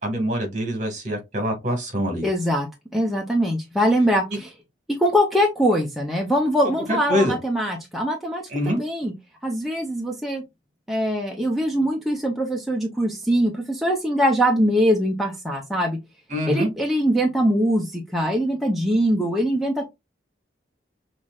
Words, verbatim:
a memória deles vai ser aquela atuação ali. Exato, exatamente, vai lembrar. E E com qualquer coisa, né, vamos vo com vamos qualquer falar da coisa. matemática, a matemática Uhum. também, às vezes você, eh, eu vejo muito isso em professor de cursinho, professor, assim, engajado mesmo em passar, sabe. Ele Uhum. ele inventa música, ele inventa jingle, ele inventa